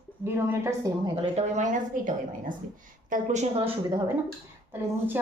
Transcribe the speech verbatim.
Denominator same হয়ে গেল, এটা ওই মাইনাস বি, এটা ওই মাইনাস বি, ক্যালকুলেশন করার সুবিধা হবে না। তাহলে নিচে